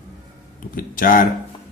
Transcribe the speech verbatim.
तो कि चार